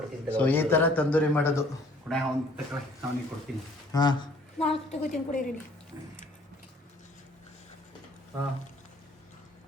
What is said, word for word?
So ಈ ತರ ತಂದೂರಿ ಮಾಡೋದು ಕೂಡ ಒಂದು ತಗೊಳ್ಳಿ ಅವನಿಗೆ ಕೊಡ್ತೀನಿ. ಹಾಂ ನಾನು ತಗೋತೀನಿ ಕೊಡಿ ರೆಡಿ. ಹಾಂ